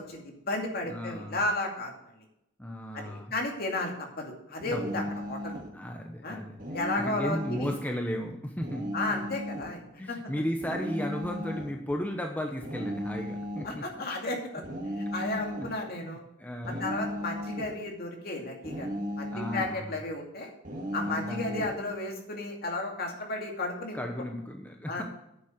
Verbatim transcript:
వచ్చింది. ఇబ్బంది పడిపోయాం. ఇలా ఆ! అలా కాదు మళ్ళీ. అది. ఆ! కానీ తినాలి తప్పదు. అదే తప్ ఉంది అక్కడ హోటలు. అదే. ఆ! అదే. ఎలాగోలో మనకేం తిని మోసుకెళ్ళలేము. ఆ! అంతే కదా! మీరీసారి ఈ అనుభవంతోటి మీ పొడులు డబ్బాలు తీసుకెళ్ళండి హాయిగా. అదే కదా! అదే అనుకున్నా నేను. ఆ ఆ! తర్వాత మజ్జిగ అవి దొరికాయి లక్కీగా. మజ్జిగ ఆ! ప్యాకెట్లవి ఉంటే, ఆ మజ్జిగ అది అందులో వేసుకొని ఎలాగో కష్టపడి కడుపు కడుపు నింపుకున్నాం. నింపుకున్నారు. ఆ!